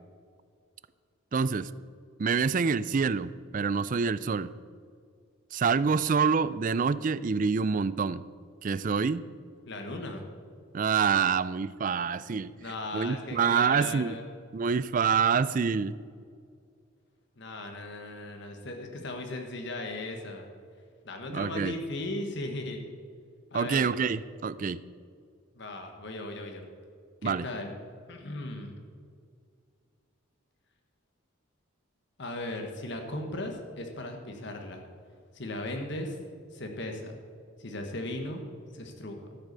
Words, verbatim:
Entonces, me ves en el cielo, pero no soy el sol. Salgo solo de noche y brillo un montón. ¿Qué soy? La luna. Ah, muy fácil. No, muy es que fácil. claro. Muy fácil. No, no, no, no, no, este- es que está muy sencilla esa. Dame otra Ok. más difícil. A Ok, ok, ver, ok. va, voy yo, voy yo, voy yo. ¿Qué Vale. tal? A ver, si la compras es para pisarla. Si la vendes, se pesa. Si se hace vino, se estruja.